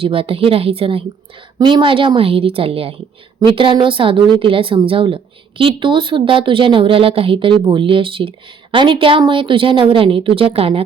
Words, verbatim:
अजिबातही राहायचं नाही. मी माझ्या माहेरी चालले आहे. मित्रांनो, साधूने तिला समजावलं की तू सुद्धा तुझ्या नवऱ्याला काहीतरी बोलली असशील आणि त्यामुळे तुझ्या नवऱ्याने तुझ्या कानात